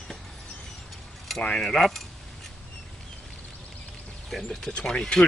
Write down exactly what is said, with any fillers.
line it up, bend it to twenty-two